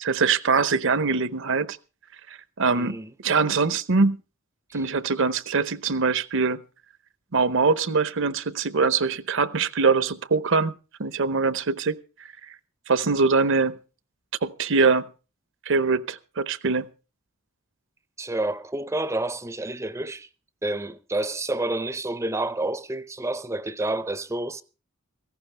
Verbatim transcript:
sehr, sehr spaßige Angelegenheit. Ähm, Mhm. ja, ansonsten finde ich halt so ganz classic zum Beispiel Mau Mau zum Beispiel ganz witzig oder solche Kartenspiele oder so Pokern finde ich auch mal ganz witzig. Was sind so deine Top-Tier-Favorite-Brettspiele? Tja, Poker, da hast du mich ehrlich erwischt. Ähm, da ist es aber dann nicht so, um den Abend ausklingen zu lassen. Da geht der Abend erst los.